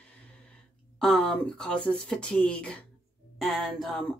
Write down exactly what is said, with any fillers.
um, causes fatigue, and um,